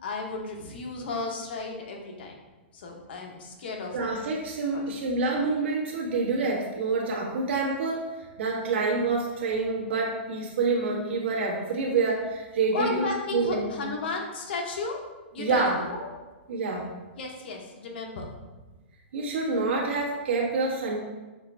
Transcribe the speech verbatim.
I would refuse horse ride every time. So I'm scared of it. Classic Sim- Shimla movement, so did you explore Jaku temple? The climb was strange but peacefully monkeys were everywhere Oh, ready and to the help. Hanuman statue you're talking Yeah, about? yeah. Yes, yes, remember. You should not have kept your son